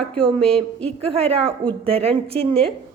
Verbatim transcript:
वाक्यों में एक हरा उद्धरण चिन्ह